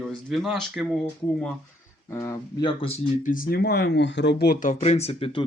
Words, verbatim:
Ось дві нашки мого кума. Якось її підзнімаємо. Робота, в принципі, тут